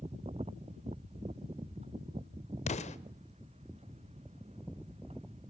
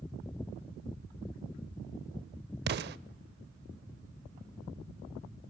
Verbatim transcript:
(no speech)